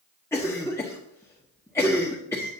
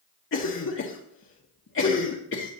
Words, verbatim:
(no speech)